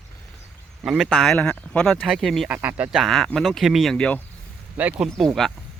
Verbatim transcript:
มันไม่ตายแล้วฮะเพราะถ้าใช้เคมีอัดๆจ๋าๆมันต้องเคมีอย่างเดียวและไอ้คนปลูกอ่ะ